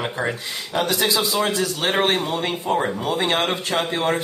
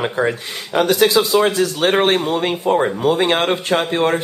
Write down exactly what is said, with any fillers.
card. And the Six of Swords is literally moving forward, moving out of choppy waters,